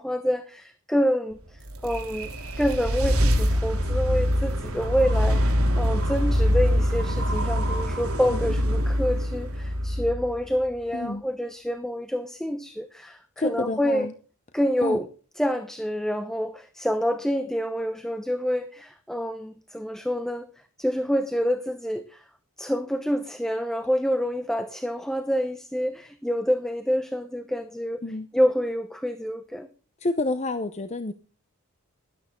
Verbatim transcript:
花在更嗯，更能为自己投资、为自己的未来，呃，增值的一些事情上，比如说报个什么课去学某一种语言啊，嗯，或者学某一种兴趣，可这个的话能会更嗯，有价值。然后想到这一点，我有时候就会，嗯，怎么说呢，就是会觉得自己存不住钱，然后又容易把钱花在一些有的没的上，就感觉嗯，又会有愧疚感。这个的话，我觉得你